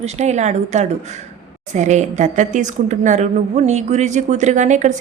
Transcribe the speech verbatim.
కృష్ణ ఇలా అడుగుతాడు. సరే దత్తత తీసుకుంటున్నారు, నువ్వు నీ గురూజీ కూతురుగానే ఇక్కడ